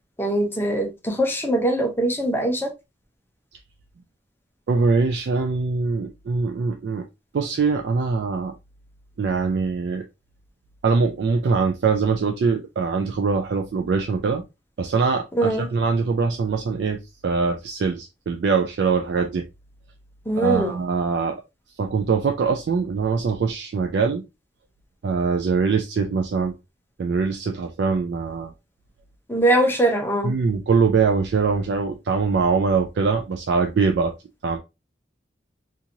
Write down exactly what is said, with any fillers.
يعني ت- تخش مجال الاوبريشن باي شكل. اوبريشن. بصي انا يعني انا م- ممكن عن فعلا زي ما انت قلتي، آه، عندي خبره حلوه في الاوبريشن وكده. بس انا انا شايف امم. ان انا عندي خبره احسن مثلا ايه في في السيلز، في البيع والشراء والحاجات دي. امم. آه فكنت بفكر اصلا ان انا مثلا اخش مجال آه زي الريل استيت مثلا. ان الريل استيت حرفيا آه بيع وشراء، اه. مم، كله بيع وشراء ومش عارف التعامل مع عملاء وكده، بس على كبير بقى بتتعامل.